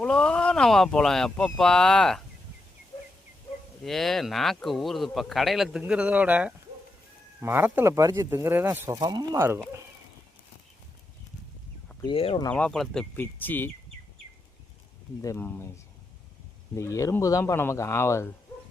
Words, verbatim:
அவ்வளோ நவாப்பழம் எப்பப்பா ஏ நாக்கு ஊறுதுப்பா. கடையில் திங்கிறதோட மரத்தில் பறித்து திங்கிறது தான் சுகமாக இருக்கும். அப்படியே ஒரு நவாப்பழத்தை பிச்சு இந்த இந்த எறும்பு தான்ப்பா நமக்கு ஆகாது.